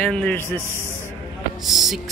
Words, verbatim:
And there's this six